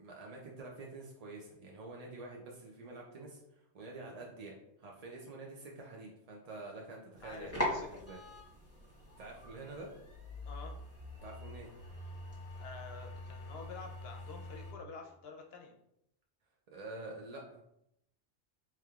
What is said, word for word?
اماكن تلعب فيها تنس كويسه، يعني هو نادي واحد بس اللي فيه ملعب تنس، ونادي على قد يعني حرفيا اسمه نادي السكه الحديد. فانت لك ان تتخيل يعني ازاي. انت عارف اللي هنا ده؟ اه عارفه منين؟ آه كان هو بيلعب عندهم فريق كوره بيلعب في الدرجه الثانيه. آه لا